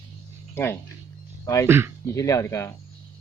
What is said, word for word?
ง่ายไปปีที่แล้วนี่ก็